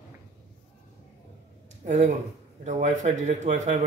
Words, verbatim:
এই দেখুন এটা ওয়াইফাই, ডিরেক্ট ওয়াইফাই